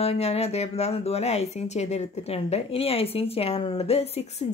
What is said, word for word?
ഞാൻ അതേപോലെ അതുപോലെ ഐസിങ് ചെയ്തെടുത്തിട്ടുണ്ട്. ഇനി ഐസിങ് ചെയ്യാനുള്ളത് സിക്സ്